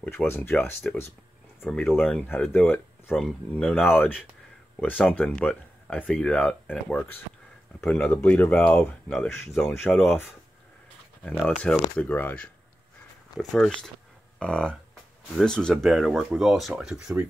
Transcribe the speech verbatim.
which wasn't just. It was for me to learn how to do it from no knowledge was something, but I figured it out and it works. I put another bleeder valve, another zone shutoff, and now let's head over to the garage. But first, uh, this was a bear to work with also. I took three